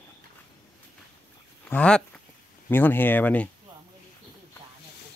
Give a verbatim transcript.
พัดมีคนแห่ป่ะนี่